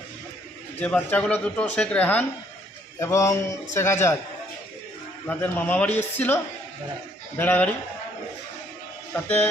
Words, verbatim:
যে বাচ্চাগুলো দুটো শেখ রেহান এবং শেখ আজাদ তাদের মামাবাড়ি এসেছিলো বেড়াগাড়ি, তাতে